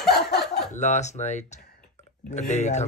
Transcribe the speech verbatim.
Last night, a day